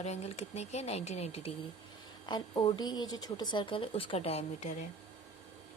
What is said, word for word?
Angle कितने के, ninety ninety degree. And O D ये जो छोटा सर्कल है उसका डायमीटर है।